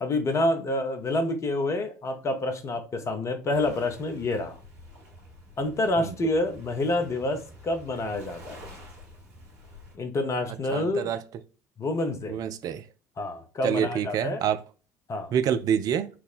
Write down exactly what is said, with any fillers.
अभी बिना विलंब किए हुए आपका प्रश्न आपके सामने, पहला प्रश्न ये रहा, अंतर्राष्ट्रीय महिला दिवस कब मनाया जाता है? इंटरनेशनल अंतर्राष्ट्रीय वुमेन्स डे। वुमेन्स डे, हाँ, चलिए ठीक है, आप हाँ विकल्प दीजिए।